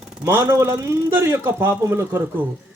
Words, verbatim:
మానవులందరి యొక్క పాపముల కొరకు